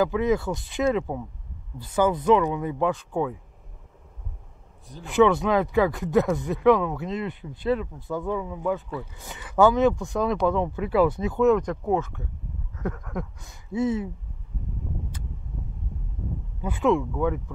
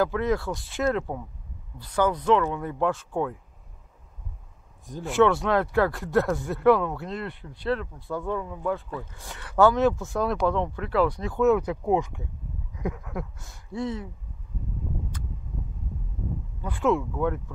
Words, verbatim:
Я приехал с черепом, со взорванной башкой. Зеленым. Черт знает как, да, с зеленым гниющим черепом, со взорванной башкой. А мне пацаны потом прикалываются: нихуя у тебя кошка. И ну что говорить про